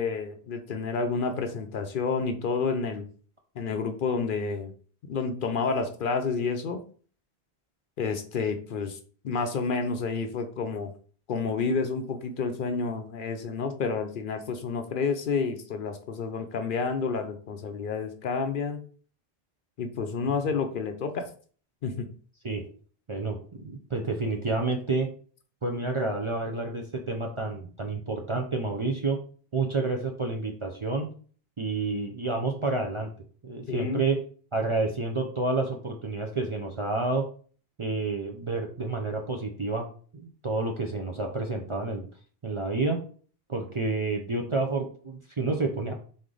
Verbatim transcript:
de, de tener alguna presentación y todo en el, en el grupo donde, donde tomaba las clases y eso. Este, pues más o menos ahí fue como, como vives un poquito el sueño ese, ¿no? Pero al final pues uno crece y pues las cosas van cambiando, las responsabilidades cambian y pues uno hace lo que le toca. Sí, bueno, pues definitivamente fue muy agradable hablar de este tema tan, tan importante, Mauricio. Muchas gracias por la invitación y, y vamos para adelante. Eh, Sí, Siempre agradeciendo todas las oportunidades que se nos ha dado, eh, ver de manera positiva todo lo que se nos ha presentado en el- en la vida, porque de otra forma, si uno se pone a